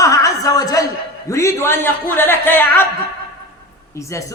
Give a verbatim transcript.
الله عز وجل يريد أن يقول لك يا عبد إذا